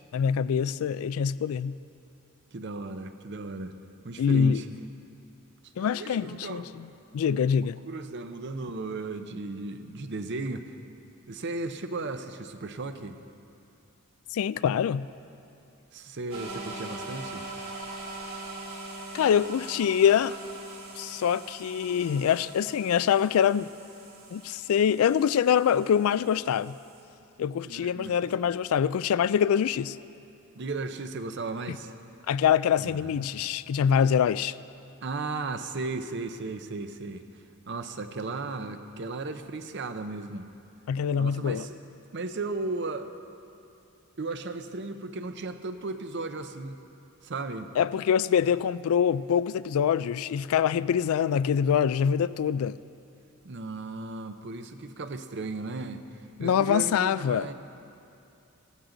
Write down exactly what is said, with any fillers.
Na minha cabeça, eu tinha esse poder. Que da hora, que da hora. Muito diferente. E eu acho que é que tinha. Então, Diga, uma diga. curiosidade, mudando eh, de, de desenho, você chegou a assistir Super Choque? Sim, claro. Você, você curtia bastante? Cara, eu curtia, só que eu ach- assim, eu achava que era. Não sei. Eu não curtia, não era o que eu mais gostava. Eu curtia, mas não era o que eu mais gostava. Eu curtia mais Liga da Justiça. Liga da Justiça você gostava mais? Aquela que era sem limites, que tinha vários heróis. Ah, sei, sei, sei, sei, sei. Nossa, aquela, aquela era diferenciada mesmo. Aquela era muito Nossa, boa. mas, mas eu, ah, eu achava estranho porque não tinha tanto episódio assim, sabe? É porque o S B T comprou poucos episódios e ficava reprisando aqueles episódios a vida toda. Não, por isso que ficava estranho, né? Eu, Não eu já lembro que, avançava.